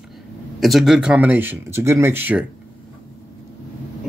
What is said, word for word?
It's a good combination. It's a good mixture.